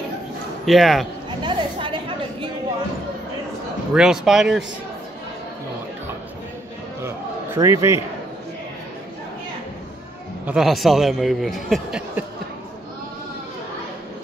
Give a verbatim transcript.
Yeah. And now they decided how to get one. Real spiders? Oh, uh, creepy. I thought I saw that moving.